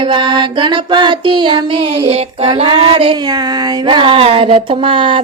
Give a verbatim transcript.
ગણપતિ અમે એકલા રે આવ્યા રથમાં